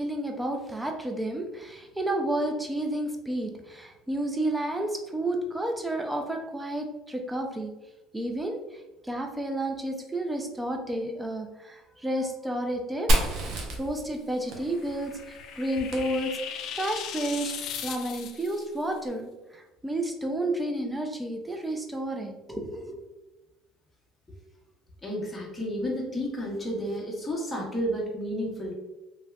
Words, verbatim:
Feeling about that rhythm in a world chasing speed. New Zealand's food culture offers quiet recovery. Even cafe lunches feel restorative, uh, restorative. Roasted vegetables, green bowls, fresh fish, lemon infused water. Meals don't drain energy, they restore it. Exactly, even the tea culture there is so subtle but meaningful.